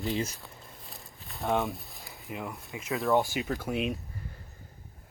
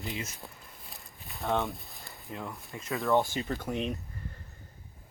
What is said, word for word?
these. Um, you know, make sure they're all super clean.